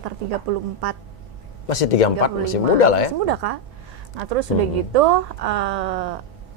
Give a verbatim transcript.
tiga puluh empat. Masih tiga puluh empat, masih muda lah ya. Masih muda, Kak. Nah, terus hmm. udah gitu uh,